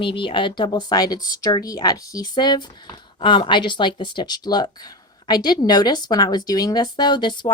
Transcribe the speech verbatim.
maybe a double-sided sturdy adhesive. Um, I just like the stitched look. I did notice when I was doing this though, this